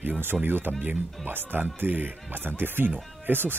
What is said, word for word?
y un sonido también bastante, bastante fino. Eso